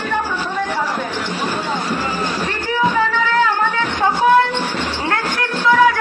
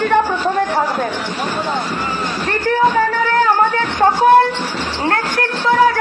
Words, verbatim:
পেছনে থাকবেন। দ্বিতীয় ব্যানারে আমাদের সকল নেতৃত্বরা